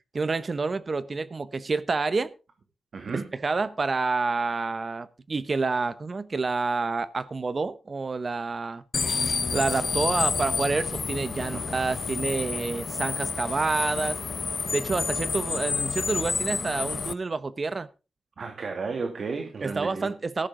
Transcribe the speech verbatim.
tiene un rancho enorme, pero tiene como que cierta área Ujú. despejada para... y que la, ¿cómo se llama? Que la acomodó o la, la adaptó a- para jugar Airsoft. Tiene llantas, tiene zanjas cavadas. De hecho, hasta cierto, en cierto lugar tiene hasta un túnel bajo tierra. Ah, caray, ok. Está Órale. bastante, está